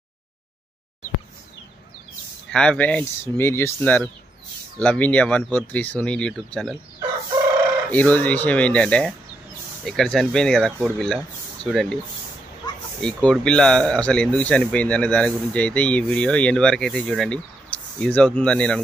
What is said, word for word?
Hi friends, మీరు చూస్తున్నారు love India one four three Sunil YouTube channel. ఈరోజు విషయం ఏంటంటే, ఇక్కడ చనిపోయింది కదా కోడిపిల్ల. చూడండి, ఈ కోడిపిల్ల అసలు ఎందుకు చనిపోయింది అనే దాని గురించి అయితే ఈ వీడియో ఎండ్ వరకు అయితే చూడండి, యూజ్ అవుతుందని నేను